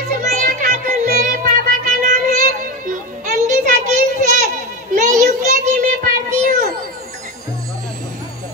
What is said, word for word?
सुमैया खातून, मेरे पापा का नाम है एमडी शकील शेख। मैं यूकेजी में पढ़ती हूँ।